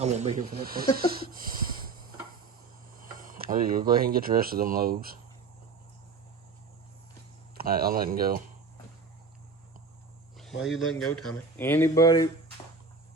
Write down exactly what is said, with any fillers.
I'm gonna make it for that part. There you go. Go ahead and get the rest of them lobes. Alright, I'm letting go. Why are you letting go, Tommy? Anybody